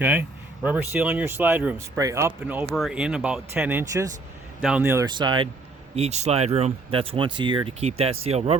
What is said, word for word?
Okay, rubber seal on your slide room. Spray up and over in about ten inches. Down the other side, each slide room. That's once a year to keep that seal rubber.